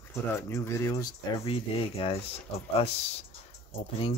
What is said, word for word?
put out new videos every day, guys, of us opening